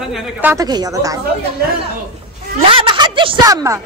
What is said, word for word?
تعطيك هي ضاعت. لا ما حدش سمى.